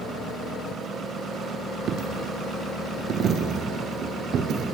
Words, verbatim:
(no speech)